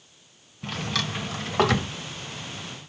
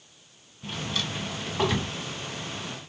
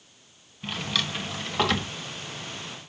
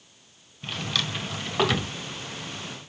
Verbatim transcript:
(no speech)